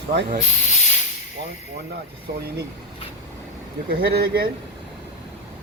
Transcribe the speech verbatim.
Right? Right. One, one notch, just all you need. You can hit it again.